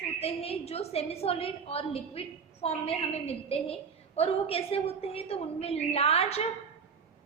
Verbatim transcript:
होते हैं जो सेमी सॉलिड और लिक्विड फॉर्म में हमें मिलते हैं। और वो कैसे होते हैं, तो उनमें लार्ज